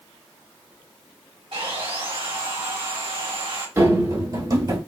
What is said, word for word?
(no speech)